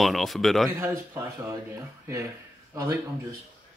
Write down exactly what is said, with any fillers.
off a bit, eh? It has plateaued now, yeah. I think I'm just